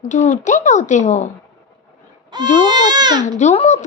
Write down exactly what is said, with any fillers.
झूठे नव्हते हो. झूम मत झूम मत